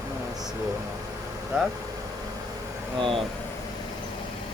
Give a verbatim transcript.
Masło, tak? O.